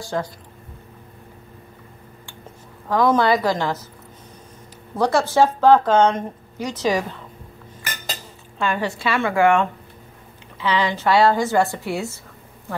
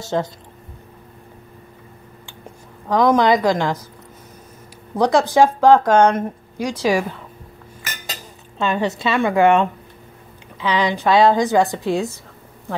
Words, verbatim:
Oh my goodness. Look up Chef Buck on YouTube and his camera girl and try out his recipes.